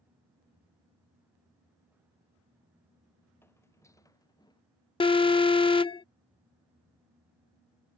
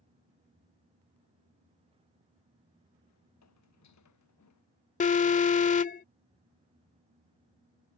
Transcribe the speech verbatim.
(no speech)